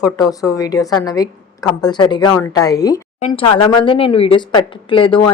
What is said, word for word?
Photos videos అన్నవి కంపల్సరీగా ఉంటాయి. అండ్ చాలా మంది నేను వీడియోస్ పెట్టట్లేదు